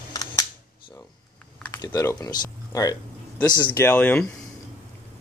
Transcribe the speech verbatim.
So, get that open. Alright, this is gallium.